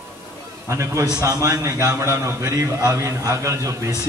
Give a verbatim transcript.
અને કોઈ સામાન્ય ગામડાનો ગરીબ આવીને આગળ જો બેસી